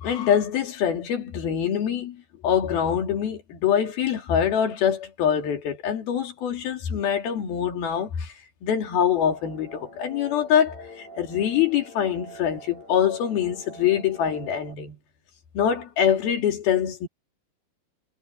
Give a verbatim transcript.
And does this friendship drain me or ground me? Do I feel hurt or just tolerate it? And those questions matter more now than how often we talk. And you know that redefined friendship also means redefined ending. Not every distance